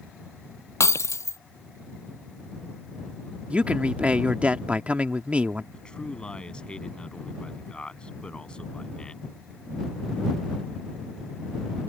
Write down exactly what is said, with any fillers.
You can repay your debt by coming with me when... The true lie is hated not only by the gods, but also by men.